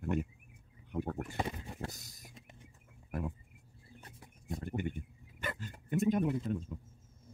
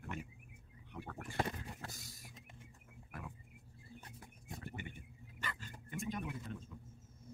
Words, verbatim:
semuanya hampir putus. Halo. Ini seperti udah bikin. Ini sih kan dulu kan dulu.